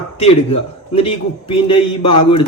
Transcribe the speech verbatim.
കത്തി എടുക്കുക. എന്നിട്ട് ഈ കുപ്പീൻ്റെ ഈ ഭാഗം എടുത്ത്